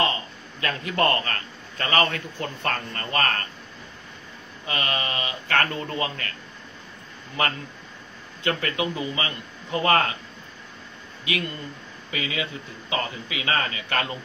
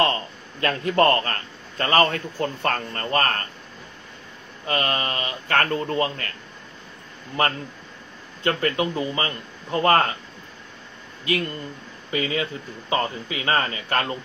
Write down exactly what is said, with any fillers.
อย่างที่บอกอ่ะจะเล่าให้ทุกคนฟังนะว่าเอ่อการดูดวงเนี่ยมันจำเป็นต้องดูมั่งเพราะว่ายิ่งปีนี้ถึงต่อถึงปีหน้าเนี่ยการลง